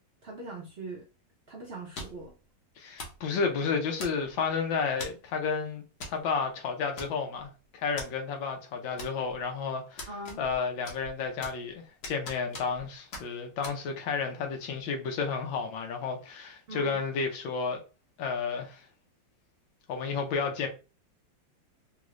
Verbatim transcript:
他不想去，他不想说。不是不是，就是发生在他跟他爸吵架之后嘛。Karen 跟他爸吵架之后，然后，嗯、呃，两个人在家里见面。当时，当时 Karen 他的情绪不是很好嘛，然后就跟 Liv 说，嗯、呃，我们以后不要见